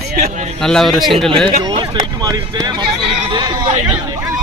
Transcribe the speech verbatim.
நல்ல ஒரு சிங்கிள்